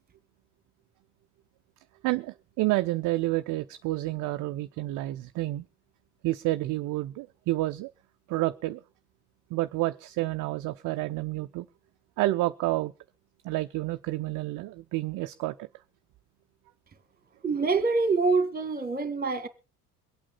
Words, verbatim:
And imagine the elevator exposing our weekend lies ring. He said he would he was productive, but watch seven hours of a random YouTube. I'll walk out like you know criminal uh, being escorted. Memory mode will ruin my.